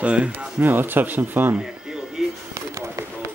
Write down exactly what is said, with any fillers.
So, yeah, let's have some fun.